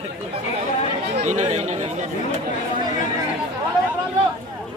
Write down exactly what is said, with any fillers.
ini